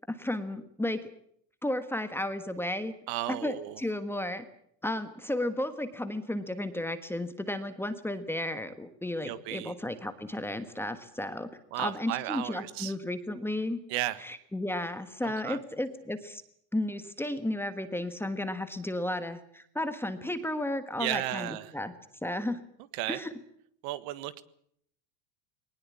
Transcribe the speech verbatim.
Uh, from, like, four or five hours away Oh. to a more um, so we're both, like, coming from different directions, but then, like, once we're there, we, like, You'll able be to, like, help each other and stuff, so, Wow, um, and five she just hours. moved recently. Yeah. Yeah, so Okay. it's it's it's new state, new everything, so I'm gonna have to do a lotta lotta fun paperwork, all that kind of Yeah. stuff, so Okay. Well, when look